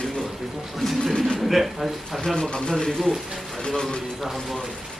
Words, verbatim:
이런 거 같아서 네, 다시, 다시 한번 감사드리고 마지막으로 인사 한번